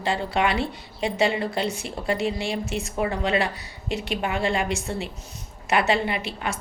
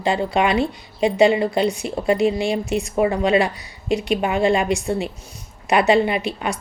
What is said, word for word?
ఉంటారు. కానీ పెద్దలను కలిసి ఒక నిర్ణయం తీసుకోవడం వలన వీరికి బాగా లాభిస్తుంది. తాతల నాటి